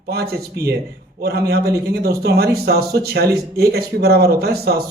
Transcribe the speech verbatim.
पाँच H P है और हम यहाँ पे लिखेंगे दोस्तों हमारी सात सौ छियालीस, एक एच पी बराबर होता है सात